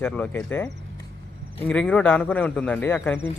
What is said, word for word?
పిక్చర్లోకి అయితే ఇంక ring road ఆనుకునే ఉంటుందండి. ఆ కనిపించే